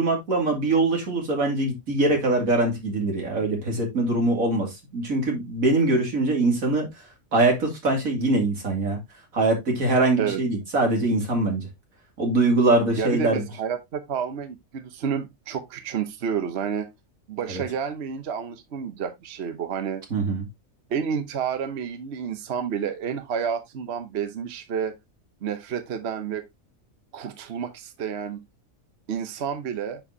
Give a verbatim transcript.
durmakla ama bir yoldaş olursa bence gittiği yere kadar garanti gidilir ya. Öyle pes etme durumu olmaz. Çünkü benim görüşümce insanı ayakta tutan şey yine insan ya. Hayattaki herhangi bir şey Evet. değil. Sadece insan bence. O duygulardır, Ya bir de biz şeylerdir. hayatta kalma içgüdüsünü çok küçümsüyoruz. Hani başa Evet. gelmeyince anlaşılmayacak bir şey bu. Hani Hı hı. en intihara meyilli insan bile en hayatından bezmiş ve nefret eden ve kurtulmak isteyen insan bile